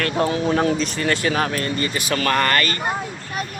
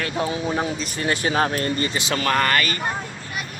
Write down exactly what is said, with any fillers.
Ito ang unang destination namin dito sa may